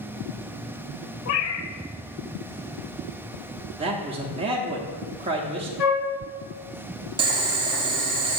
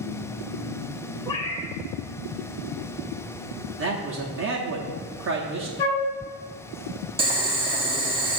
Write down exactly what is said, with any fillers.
That was a bad one, cried Mister